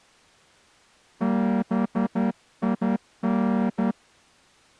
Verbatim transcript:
(no speech)